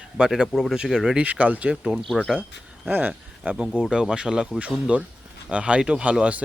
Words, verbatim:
But এটা পুরোপুরি হচ্ছে রেডিশ কালচে টোন পুরোটা, হ্যাঁ। এবং গরুটাও মাশাআল্লাহ খুবই সুন্দর, হাইটও ভালো আছে।